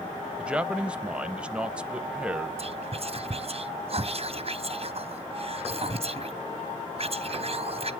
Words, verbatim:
The Japanese mind does not split hairs.